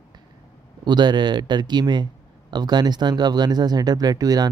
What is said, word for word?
उधर टर्की में, अफ़गानिस्तान का अफ़गानिस्तान सेंटर प्लेटू ईरान